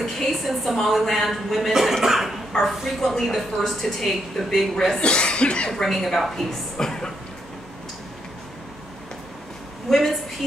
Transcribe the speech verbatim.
The case in Somaliland, women are frequently the first to take the big risks to bringing about peace. Women's peace